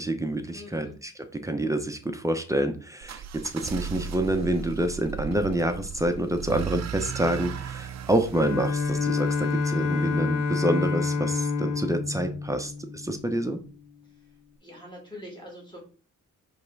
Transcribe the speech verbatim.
Gemütlichkeit. Mhm. Ich glaube, die kann jeder sich gut vorstellen. Jetzt würde es mich nicht wundern, wenn du das in anderen Jahreszeiten oder zu anderen Festtagen auch mal machst, dass du sagst, da gibt es irgendwie ein Besonderes, was dann zu der Zeit passt. Ist das bei dir so? Ja, natürlich. Also zur